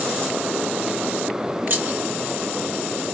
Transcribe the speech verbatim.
(no speech)